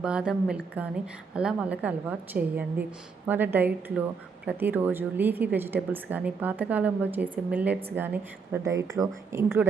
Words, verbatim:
బాదం మిల్క్ కానీ అలా వాళ్ళకి అలవాటు చేయండి. వాళ్ళ డైట్లో ప్రతిరోజు లీఫీ వెజిటేబుల్స్ కానీ పాతకాలంలో చేసే మిల్లెట్స్ కానీ వాళ్ళ డైట్లో ఇంక్లూడ్